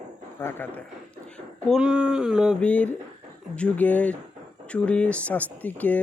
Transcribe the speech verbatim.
রাকাতে। কোন নবীর যুগে চুরির শাস্তিকে